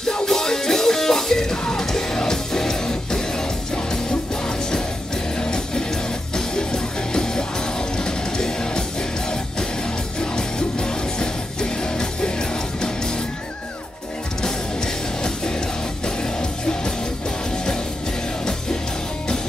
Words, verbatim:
No one to fuck it up.